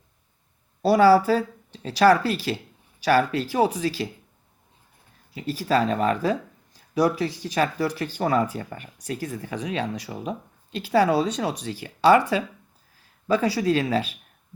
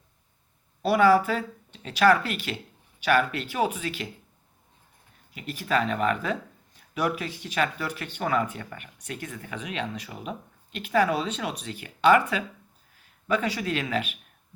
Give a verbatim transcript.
on altı çarpı iki. Çarpı iki otuz iki. Çünkü iki tane vardı. dört kök iki çarpı dört kök iki on altı yapar. sekiz dedik az önce, yanlış oldu. iki tane olduğu için otuz iki. Artı bakın şu dilimler.